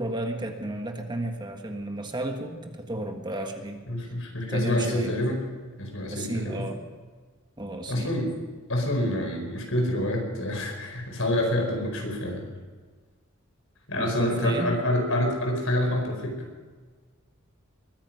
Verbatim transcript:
بقى دي كانت من مملكة تانية، فعشان لما ساعدته كانت هتهرب بقى عشان ايه كان اسمها أسيل يمشي. تقريبا. كان اسمها أسيل أسيل، تقريبا. اه. اه أصلا أسيل. أصلا مشكلة الروايات صعب يبقى فيها أبطال مكشوف يعني. يعني مثلا اتفرجت، فايه؟ قريت قريت قريت حاجة لأحمد توفيق.